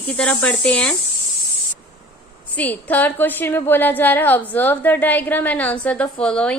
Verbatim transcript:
की तरफ बढ़ते हैं। सी थर्ड क्वेश्चन में बोला जा रहा है observe the diagram and answer the following